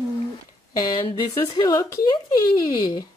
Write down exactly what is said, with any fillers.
And this is Hello Kitty!